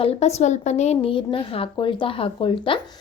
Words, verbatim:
ಸ್ವಲ್ಪ ಸ್ವಲ್ಪನೇ ನೀರನ್ನ ಹಾಕ್ಕೊಳ್ತಾ ಹಾಕ್ಕೊಳ್ತಾ